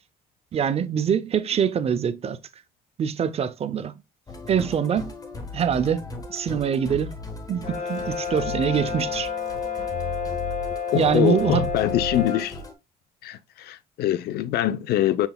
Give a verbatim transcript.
Yani bizi hep şey kanalize etti artık. Dijital platformlara. En son ben herhalde sinemaya gidelim üç dört seneye geçmiştir. Yani bu... Ben de şimdi düşün. Ben böyle